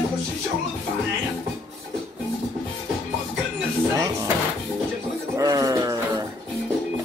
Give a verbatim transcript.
'cause she sure look fine. For goodness sakes. Just look at the